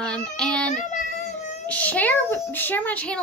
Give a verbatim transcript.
Um, and share, share my channel